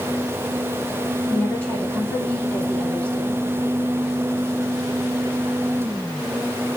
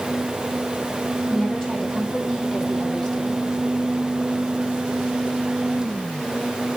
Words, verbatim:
Never try to comfort me as the others did.